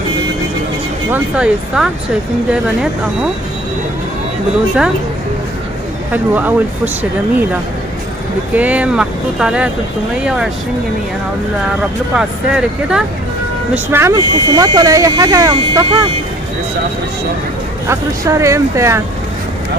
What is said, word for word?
وان سايز صح؟ شايفين ده يا بنات اهو بلوزة حلوة اوي الفشة جميلة بكام؟ محطوط عليها تلتمية وعشرين جنيه. انا هقرب لكم على السعر كده. مش معامل خصومات ولا اي حاجة يا مصطفى؟ لسه اخر الشهر. اخر الشهر امتى يعني؟